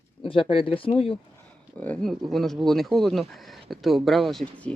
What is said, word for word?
вже перед весною, ну, воно ж було не холодно, то брала живці.